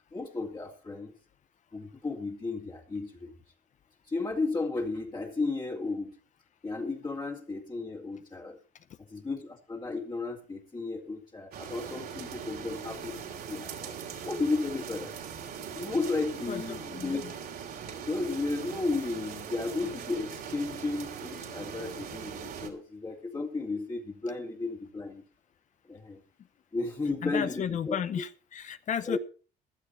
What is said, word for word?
most of their friends will be people within their age range. So imagine somebody, a thirteen year old, an ignorant thirteen year old child that is going to ask another ignorant thirteen year old child about something both of them happen to do. What will they tell each other? Most likely, they, there is no way they are going to be exchanging this advice between themselves. It's like something they say, the blind leading the blind. uh The And blind that's where leading the they'll blind. ban. That's where